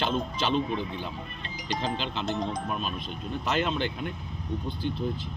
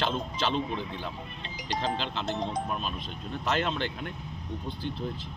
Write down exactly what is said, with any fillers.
চালু চালু করে দিলাম এখানকার কান্দি মহকুমার মানুষের জন্য। তাই আমরা এখানে উপস্থিত হয়েছি।